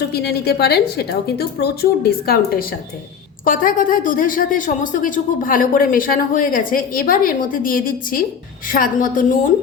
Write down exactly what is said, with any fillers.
কিনে নিতে পারেন, সেটাও কিন্তু প্রচুর ডিসকাউন্টের সাথে। কথায় কথায় দুধের সাথে সমস্ত কিছু খুব ভালো করে মেশানো হয়ে গেছে। এবার এর মধ্যে দিয়ে দিচ্ছি স্বাদ মতো নুন,